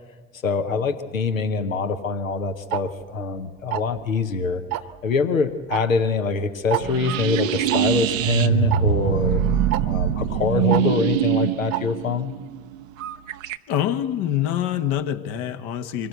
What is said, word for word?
So I like theming and modifying all that stuff um, a lot easier. Have you ever added any like accessories, maybe like a stylus pen or um, a card holder or anything like that to your phone? Um, nah, none of that. Honestly,